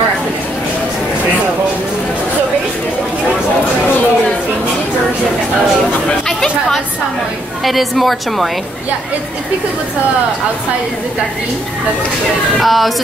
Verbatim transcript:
So basically, I think hot chamoy. It is more chamoy. Yeah, it's, it's because what's uh, outside is the kaki. That's oh, so